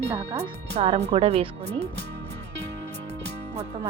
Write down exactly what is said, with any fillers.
దాకా కారం కూడా వేసుకొని మొత్తం